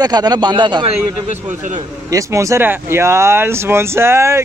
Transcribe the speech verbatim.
रखा था ना, बांधा था। यूट्यूब के स्पॉन्सर है ये, स्पॉन्सर है यार, स्पॉन्सर